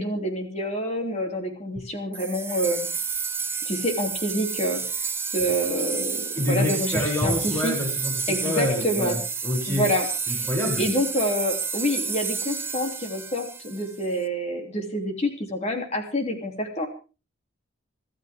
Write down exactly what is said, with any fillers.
Des médiums, heu, dans des conditions vraiment, heu, tu sais, empiriques, heu, de, heu, voilà, Des de recherche expériences, ouais, scientifique. bah, c'est scientifique, ouais, ouais, Exactement, ouais, OK, voilà et incroyable. donc heu, oui, il y a des constantes qui ressortent de ces de ces études qui sont quand même assez déconcertantes.